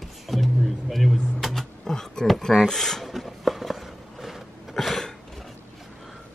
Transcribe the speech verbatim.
on the cruise, but it was... Oh, crunch.